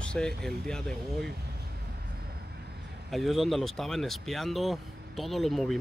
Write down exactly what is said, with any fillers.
El día de hoy, ahí es donde lo estaban espiando, todos los movimientos.